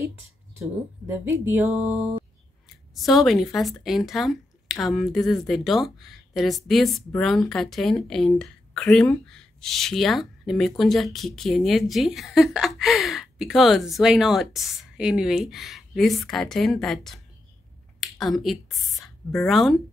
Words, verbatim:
To the video. So when you first enter, um this is the door. There is this brown curtain and cream sheer. Nimekunja kienyeji because why not? Anyway, this curtain that um it's brown